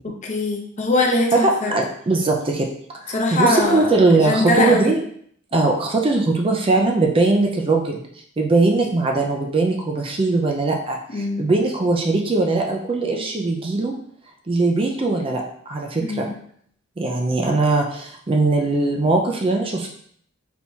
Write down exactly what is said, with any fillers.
أوكي، فهو اللي هيدفع الفرق. فبقى بالضبط كده. بصراحة فبُصّي فترة جندلة الخطوبة أوي. دي آه، فترة الخطوبة فعلًا بتبيّن لِك الراجل، بتبيّن لِك معدنه، بتبيّن لِك هو بخيل والّا لأ، إمم. بتبيّن لِك هو شريكي والّا لأ، وكل قرش بييجي له لبيته والّا لأ، على فكرة. إمم. يعني أنا من المواقف اللي أنا شُفتها